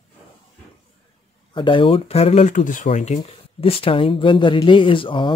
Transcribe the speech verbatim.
a diode parallel to this winding. This time when the relay is off,